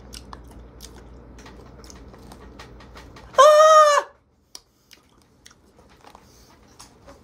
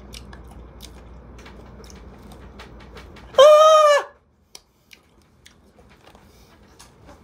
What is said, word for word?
(no speech)